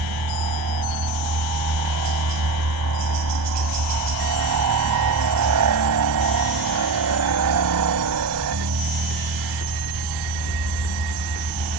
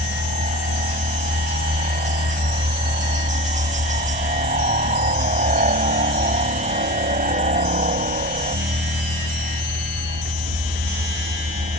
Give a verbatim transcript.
(no speech)